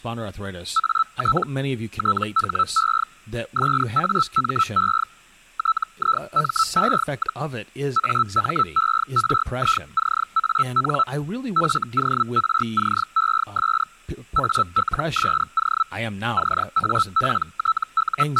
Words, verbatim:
spondyloarthritis, I hope many of you can relate to this, that when you have this condition, a side effect of it is anxiety, is depression. And, well, I really wasn't dealing with the uh, parts of depression. I am now, but I, I wasn't then. Anxiety